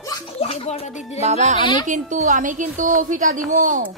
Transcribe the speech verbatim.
বাবা আমি কিন্তু আমি কিন্তু ফিটা দিমো।